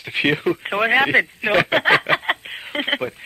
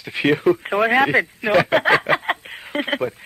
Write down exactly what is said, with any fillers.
a few. So what happened? No. But